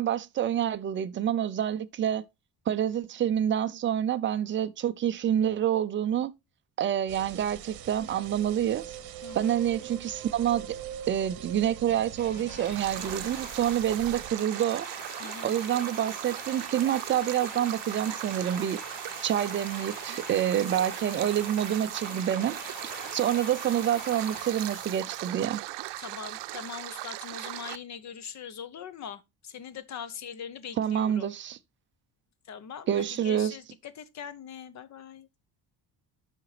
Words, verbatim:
başta önyargılıydım ama özellikle Parazit filminden sonra bence çok iyi filmleri olduğunu e, yani gerçekten anlamalıyız. Ben hani çünkü sinema e, Güney Kore'ye ait olduğu için önyargılıydım. Sonra benim de kırıldı o. O yüzden bu bahsettiğim film hatta birazdan bakacağım sanırım bir çay demleyip e, belki hani öyle bir modum açıldı benim. Sonra da sana zaten anlatırım nasıl geçti diye. Tamam, tamam ıslattım. O zaman yine görüşürüz olur mu? Senin de tavsiyelerini bekliyorum. Tamamdır. Tamam, hadi Görüşürüz. görüşürüz. Dikkat et kendine. Bay bay.